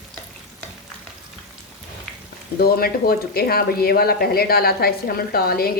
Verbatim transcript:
दो मिनट हो चुके हैं। अब ये वाला पहले डाला था, इसे हम उल्टा लेंगे।